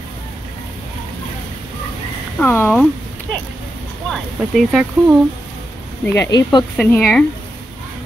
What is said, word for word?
Oh, but these are cool. They got eight books in here.